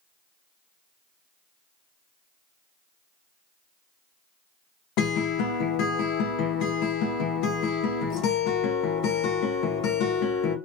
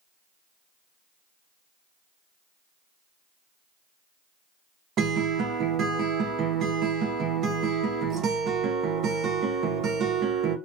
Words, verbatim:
(no speech)